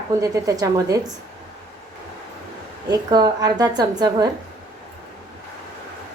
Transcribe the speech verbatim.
टाकून देते त्याच्यामध्येच एक अर्धा चमचाभर